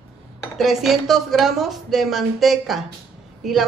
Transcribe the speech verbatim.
trescientos gramos de manteca y la